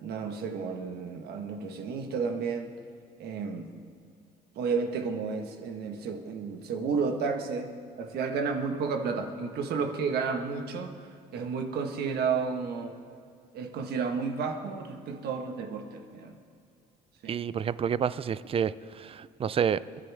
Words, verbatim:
nada, no sé, como al, al nutricionista también. Eh, obviamente como es en el, seg- en el seguro taxe, al final ganan muy poca plata. Incluso los que ganan mucho es muy considerado como- es considerado muy bajo respecto a otros deportes al final. Sí. Y, por ejemplo, ¿qué pasa si es que, no sé,